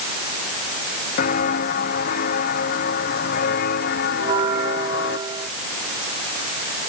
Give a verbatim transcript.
(no speech)